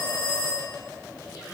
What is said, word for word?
(no speech)